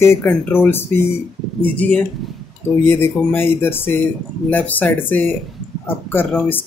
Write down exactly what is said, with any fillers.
के कंट्रोल्स भी ईजी हैं। तो ये देखो मैं इधर से लेफ़्ट साइड से अप कर रहा हूँ।